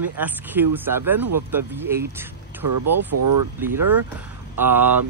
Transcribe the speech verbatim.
The S Q seven with the V eight turbo four liter. Um,